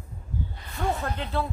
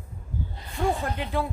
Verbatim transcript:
Vroeger de donker.